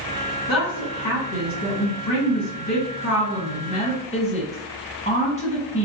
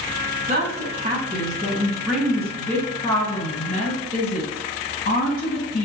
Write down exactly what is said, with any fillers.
Thus the captives that would bring this big problem of metaphysics onto the field